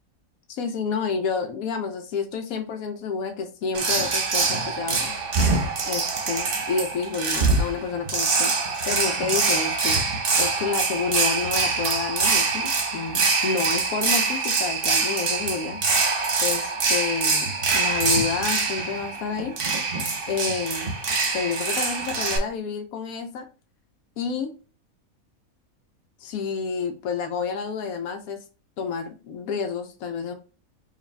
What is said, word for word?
Sí, sí, no, y yo, digamos, así estoy cien por ciento segura que siempre hay otras cosas que se hacen. Este, y de fijo, y a una persona como usted. Pero como te dije, es que, es que la seguridad no me la puede dar nadie, ¿sí? Mm, no hay forma física de que alguien dé esa seguridad. Este, la duda siempre va a estar ahí. Eh, pero yo creo que tenemos que aprender a vivir con esa. Y si pues le agobia la duda y demás, es tomar riesgos, tal vez